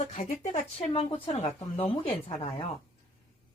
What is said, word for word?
가격대가 칠만 구천 원 같으면 너무 괜찮아요.